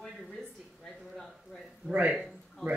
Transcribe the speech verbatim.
Going to R I S D, right? Right. Right.